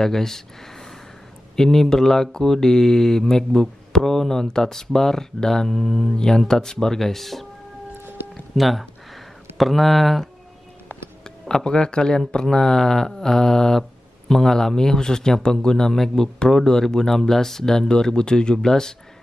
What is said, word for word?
ya guys. Ini berlaku di MacBook Pro non touch bar dan yang touch bar guys. Nah, pernah apakah kalian pernah uh, mengalami, khususnya pengguna MacBook Pro dua ribu enam belas dan dua ribu tujuh belas,